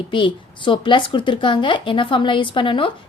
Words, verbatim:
B. So plus கொடுத்துருக்காங்க, என்ன formula use பண்ணணும்?